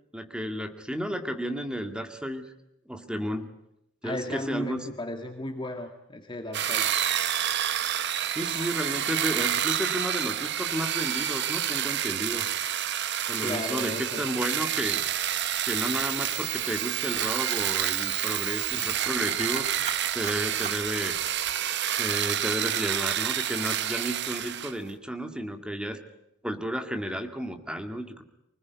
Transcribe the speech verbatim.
La que, la, sí, ¿no? La que viene en el Dark Side of the Moon. Ya Ah, ves que esa ese me, álbum, me parece muy buena, ese de Dark Side. sí, sí, realmente es, de- incluso es uno de los discos más vendidos, ¿no? Tengo entendido. Por lo mismo Claro, de debe que es ser. tan bueno que, que no nada más porque te guste el rock o el, progres, el rock progresivo, te debe, te debe, eh, te debes llevar, ¿no? De que no, ya ni es un disco de nicho, ¿no? Sino que ya es cultura general como tal, ¿no? Yo